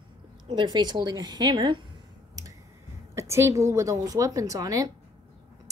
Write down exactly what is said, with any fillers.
Leatherface holding a hammer, a table with all his weapons on it,